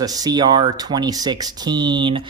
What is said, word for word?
a C R twenty sixteen